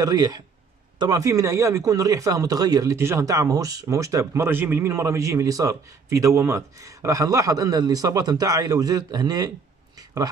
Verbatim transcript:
الريح طبعا في من ايام يكون الريح فيها متغير، الاتجاه نتاعها ماهوش ماهوش ثابت، مره يجي من اليمين ومره يجي من اليسار في دوامات. راح نلاحظ ان الاصابات نتاعي لو زدت هنا راح